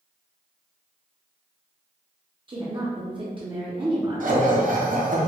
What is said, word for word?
She had not been fit to marry anybody.